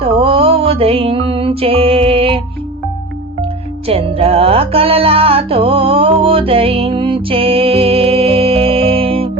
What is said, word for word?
తో ఉదయించే చంద్రకళలతో ఉదయించే